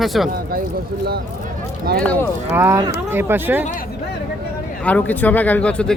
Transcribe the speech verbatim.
আর এ পাশে আরো কিছু আমরা গাভী বাছুর